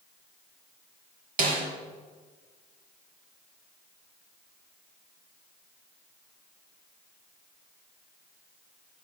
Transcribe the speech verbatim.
(no speech)